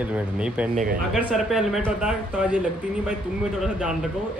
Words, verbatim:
Helmet नहीं पहनने का। अगर सर पे हेलमेट होता तो आज ये लगती नहीं। भाई तुम भी थोड़ा सा ध्यान रखो।